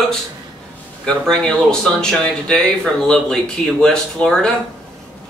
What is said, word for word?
Folks, got to bring you a little sunshine today from lovely Key West, Florida.